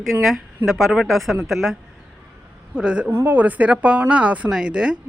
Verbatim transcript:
இருக்குங்க இந்த பர்வட்டாசனத்தில் ஒரு ரொம்ப ஒரு சிறப்பான ஆசனம் இது.